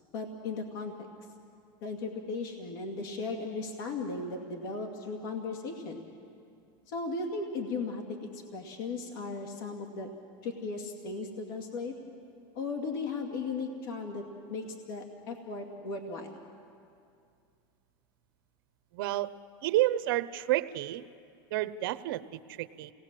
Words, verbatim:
but in the context, the interpretation, and the shared understanding that develops through conversation. So, do you think idiomatic expressions are some of the trickiest things to translate? Or do they have a unique charm that makes the effort worthwhile? Well, idioms are tricky. They're definitely tricky.